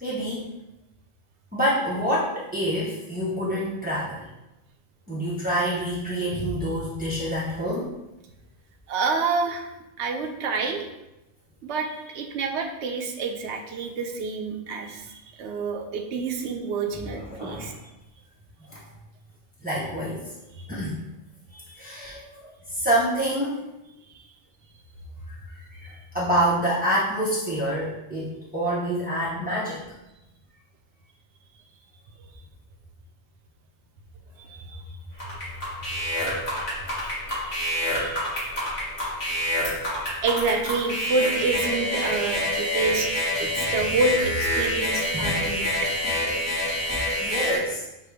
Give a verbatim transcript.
Maybe, but what if you couldn't travel? Would you try recreating those dishes at home? Uh, I would try, but it never tastes exactly the same as uh, it is in original place. Likewise, something about the atmosphere, it always add magic. Exactly, food isn't uh, the taste; it's the whole experience behind it. Yes.